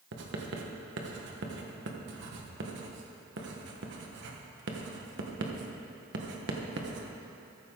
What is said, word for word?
(no speech)